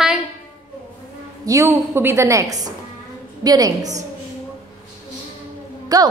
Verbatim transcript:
You will be the next. Buildings.